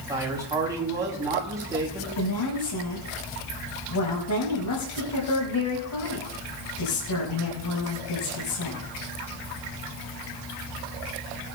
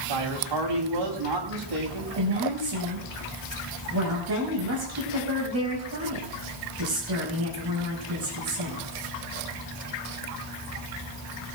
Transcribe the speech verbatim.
Cyrus Harding was not mistaken. The man said, well, then you must keep the bird very quiet. Disturbing everyone like this, he said.